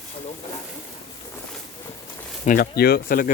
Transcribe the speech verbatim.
นะครับเยอะซะเหลือเกิน